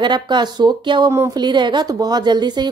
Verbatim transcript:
अगर आपका सोक किया हुआ मूंगफली रहेगा तो बहुत जल्दी से